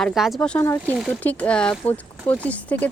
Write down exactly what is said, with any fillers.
আর গাছ বসানোর কিন্তু ঠিক পঁচিশ থেকে